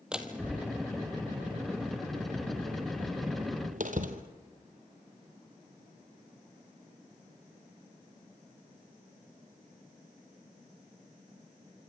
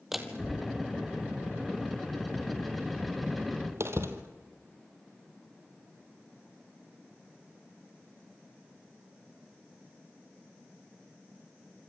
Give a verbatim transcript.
(no speech)